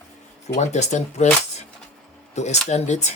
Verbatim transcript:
If you want to extend press, to extend it,